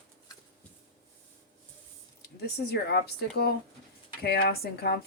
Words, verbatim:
This is your obstacle, chaos and conflict.